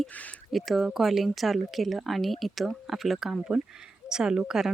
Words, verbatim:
इथं कॉलिंग चालू केलं आणि इथं आपलं काम पण चालू, कारण